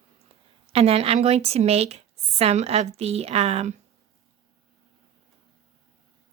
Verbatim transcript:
And then I'm going to make some of the um,